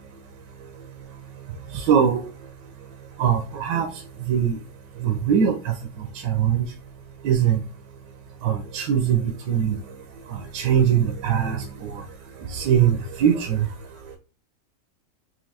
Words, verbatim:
So uh, perhaps the the real ethical challenge isn't uh, choosing between uh, changing the past or seeing the future.